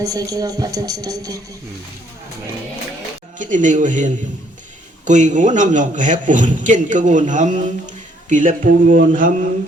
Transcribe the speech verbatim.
sẽ kêu bắt chân chân thế cái này ở hiện coi gốn ham nhọc cái hẹp buồn kiến cái gốn ham bị lép buồn ham